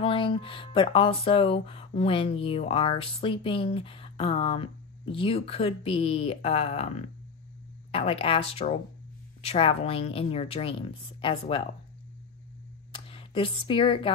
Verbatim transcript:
but also when you are sleeping, um, you could be um, at like astral traveling in your dreams as well. The spirit guide